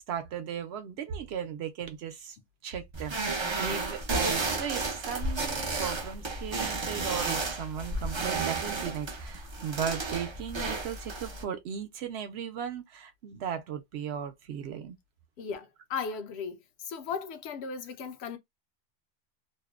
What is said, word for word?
started their work, then you can they can just check them. If, so if some problems came inside or if someone complained, that will be nice. But taking vehicle checkup for each and everyone, that would be odd feeling. Yeah, I agree. So what we can do is we can con-